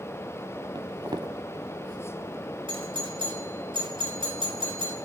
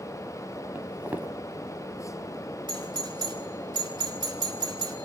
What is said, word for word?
(no speech)